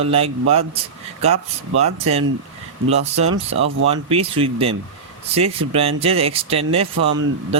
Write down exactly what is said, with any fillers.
like buds, cups, buds, and blossoms of one piece with them. Six branches extended from the